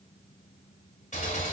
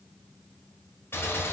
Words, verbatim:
(no speech)